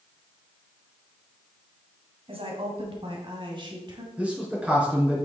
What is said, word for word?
As I opened my eyes, she turned. This was the costume that